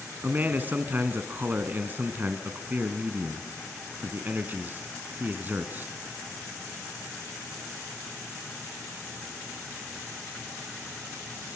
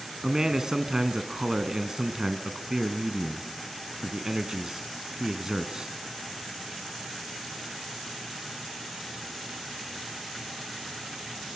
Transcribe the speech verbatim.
A man is sometimes a colored and sometimes a clear medium for the energies he exerts.